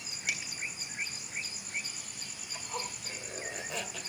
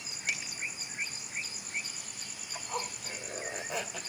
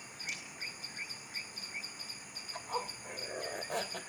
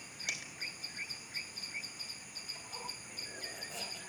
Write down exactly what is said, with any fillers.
(no speech)